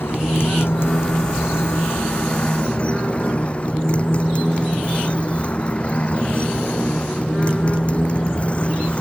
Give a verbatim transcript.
(no speech)